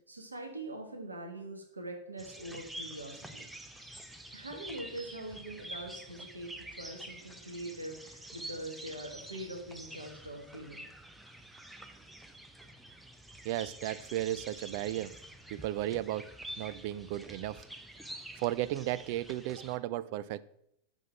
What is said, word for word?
Society often values correctness over curiosity. Have you noticed how adults hesitate to try something creative because they are afraid of being judged or failed? Yes, that fear is such a barrier. People worry about not being good enough, forgetting that creativity is not about perfect